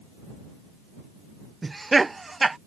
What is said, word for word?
(no speech)